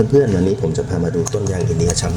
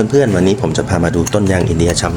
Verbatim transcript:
เพื่อนๆวันนี้ผมจะพามาดูต้นยางอินเดียช้